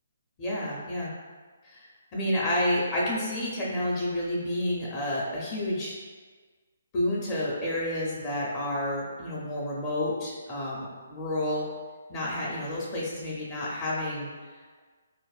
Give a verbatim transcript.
Yeah, yeah. I mean, I I can see technology really being a a huge boon to areas that are, you know, more remote, um, rural, not ha you know, those places maybe not having